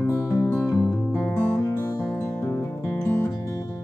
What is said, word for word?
(no speech)